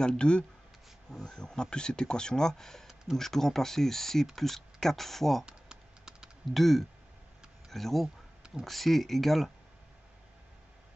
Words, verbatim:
égale deux. Euh, on n'a plus cette équation-là. Donc je peux remplacer C plus quatre fois deux égale zéro. Donc C égale